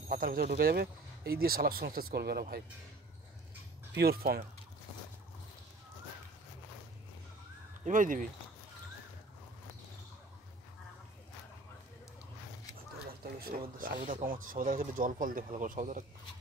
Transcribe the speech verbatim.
মাথার ভিতরে ঢুকে যাবে, এই দিয়ে সালাক সংশ্লেষ করবে ওরা ভাই পিওর ফর্মে। এভাবে দিবি সবদা কম হচ্ছে, সবদা জল ফল দিয়ে ভালো করে সবদাটা